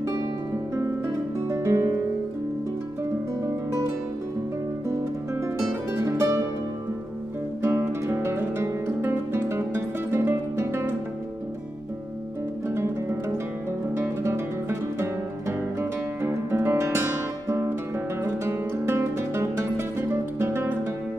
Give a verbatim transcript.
(no speech)